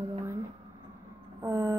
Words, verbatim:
one. Uh,